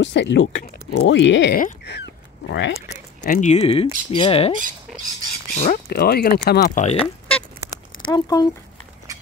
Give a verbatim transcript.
What's that look? Oh yeah. Rack. And you. Yeah. Rack. Oh, you're going to come up, are you? Honk honk.